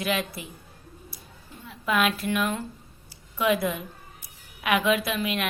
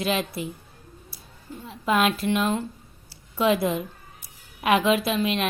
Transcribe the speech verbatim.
ગુજરાતી પાઠ નવ કદર. આગળ તમે